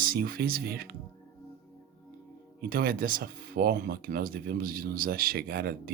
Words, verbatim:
assim o fez ver. Então é dessa forma que nós devemos de nos achegar a Deus.